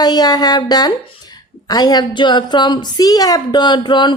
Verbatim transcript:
I have done, I have from C I have drawn